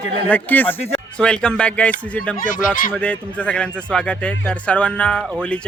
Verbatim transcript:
नक्कीच. So welcome back guys, Sujit डमके blogs मध्ये तुमचं सगळ्यांचं स्वागत आहे. तर सर्वांना होलीच्या